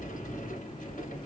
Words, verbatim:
(no speech)